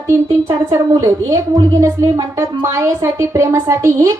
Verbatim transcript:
तीन तीन चार चार मुलं आहेत, एक मुलगी नसली म्हणतात मायेसाठी प्रेमासाठी एक